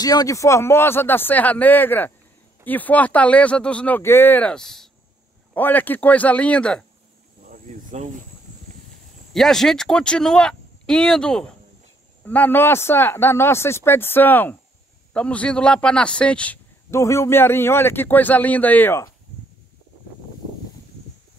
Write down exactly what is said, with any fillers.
Região de Formosa da Serra Negra e Fortaleza dos Nogueiras. Olha que coisa linda. Uma visão. E a gente continua indo na nossa, na nossa expedição. Estamos indo lá para a nascente do Rio Mearim. Olha que coisa linda aí, ó.